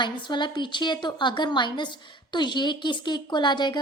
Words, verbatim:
minus वाला पीछे है, तो अगर माइनस तो ये किसके इक्वल आ जाएगा,